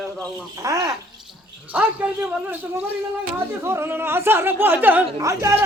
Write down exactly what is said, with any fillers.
ஆ கல்வி வரணும் குமரி ஆதி சோரணும் ஆசார போஜன் ஆச்சார